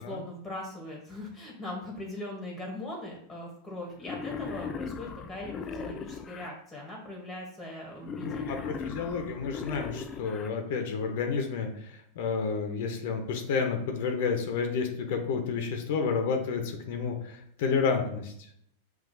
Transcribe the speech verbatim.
условно вбрасывает нам определенные гормоны э, в кровь, и от этого происходит какая-либо физиологическая реакция. Она проявляется в виде... А про физиологию мы же знаем, что, опять же, в организме, э, если он постоянно подвергается воздействию какого-то вещества, вырабатывается к нему толерантность.